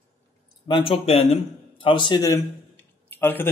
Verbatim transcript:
Ben çok beğendim. Tavsiye ederim. Arkadaşlar